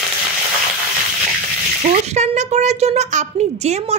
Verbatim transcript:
ঘোষ রান্না করার জন্য আপনি যে